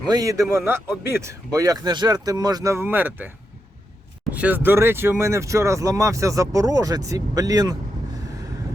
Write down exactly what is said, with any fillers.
Ми їдемо на обід, бо як не жерти, можна вмерти. Ще, до речі, у мене вчора зламався запорожець і, блін,